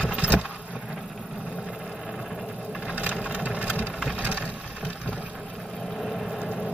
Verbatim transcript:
(no speech)